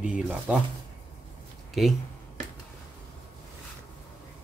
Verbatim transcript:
Di lah toh. Oke. Okay.